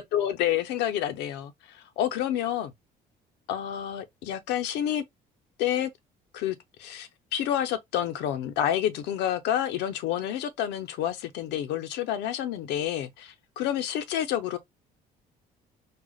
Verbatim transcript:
또 네 생각이 나네요. 어 그러면 어 약간 신입 때 그 필요하셨던 그런 나에게 누군가가 이런 조언을 해 줬다면 좋았을 텐데 이걸로 출발을 하셨는데 그러면 실질적으로